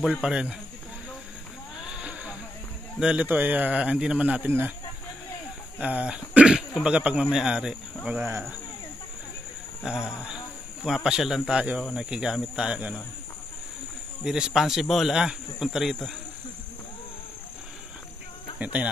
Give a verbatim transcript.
Ball pa rin. Dahil ito ay uh, hindi naman natin na uh, kumbaga pagmamayari. Kumbaga uh, pumapasyal lang tayo, nakigamit tayo, gano'n. Be responsible, ah. Pupunta rito. Hintayin natin.